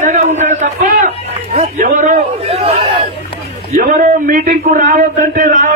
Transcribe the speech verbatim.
ఉంటారు తప్ప ఎవరో ఎవరో మీటింగ్ కు రావద్దంటే రా